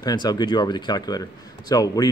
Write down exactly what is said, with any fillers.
Depends how good you are with your calculator. So what do you